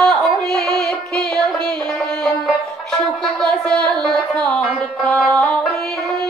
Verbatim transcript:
Şık gazel kaldı